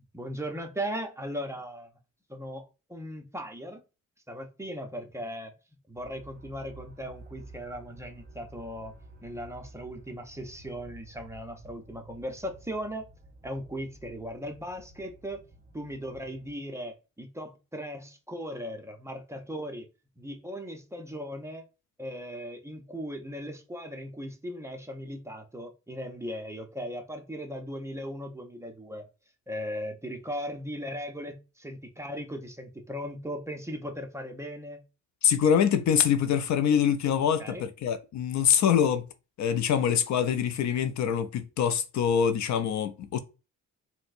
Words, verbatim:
Buongiorno a te. Allora, sono on fire stamattina perché vorrei continuare con te un quiz che avevamo già iniziato nella nostra ultima sessione, diciamo nella nostra ultima conversazione. È un quiz che riguarda il basket. Tu mi dovrai dire i top tre scorer, marcatori di ogni stagione eh, in cui, nelle squadre in cui Steve Nash ha militato in N B A, ok? A partire dal duemilauno-duemiladue. Eh, ti ricordi le regole? Senti carico, ti senti pronto? Pensi di poter fare bene? Sicuramente penso di poter fare meglio dell'ultima volta Ok? perché non solo, eh, diciamo, le squadre di riferimento erano piuttosto, diciamo,